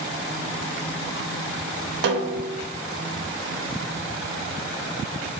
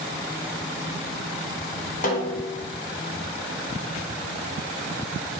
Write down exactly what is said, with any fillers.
(no speech)